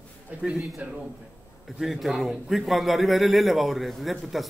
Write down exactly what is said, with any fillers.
E quindi, quindi interrompe. E quindi interrompe. Qui quando arriva il relè va corrente, sempre